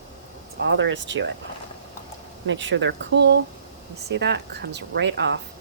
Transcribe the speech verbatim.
That's all there is to it. Make sure they're cool. You see that? Comes right off.